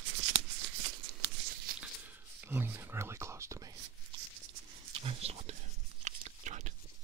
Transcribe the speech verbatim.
Lean in really close to me. I just want to try to